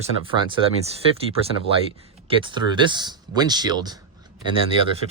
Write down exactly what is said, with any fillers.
percent up front. So that means fifty percent of light gets through this windshield, and then the other fifty